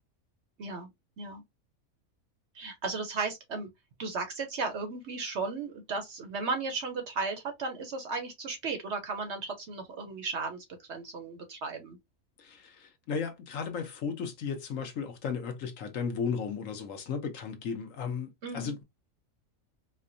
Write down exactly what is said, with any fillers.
Ja, ja. Also, das heißt, ähm, du sagst jetzt ja irgendwie schon, dass, wenn man jetzt schon geteilt hat, dann ist es eigentlich zu spät oder kann man dann trotzdem noch irgendwie Schadensbegrenzung betreiben? Na ja, grade bei Fotos, die jetzt zum Beispiel auch deine Örtlichkeit, deinen Wohnraum oder so was, ne, bekannt geben. Ähm, also Mhm.